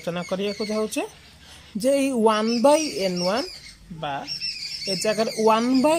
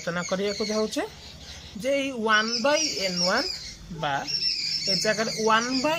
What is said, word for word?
आलोचना करिया को जाउछे जे वन बाय एन वन बा ए जगह वन बाय